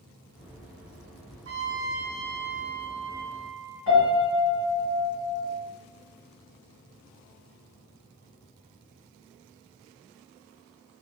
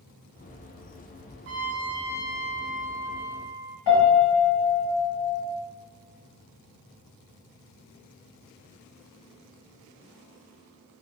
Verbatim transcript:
(no speech)